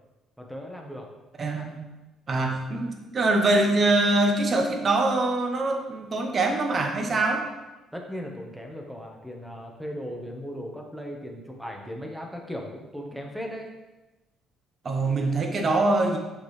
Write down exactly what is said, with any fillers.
và tớ đã làm được. À, à rồi vậy ờ, cái sở thích đó nó tốn kém lắm à hay sao? Tất nhiên là tốn kém rồi, cậu ạ. Tiền ờ, thuê đồ, tiền mua đồ cosplay, tiền chụp ảnh, tiền make up các kiểu cũng tốn kém phết đấy. Ờ mình thấy cái đó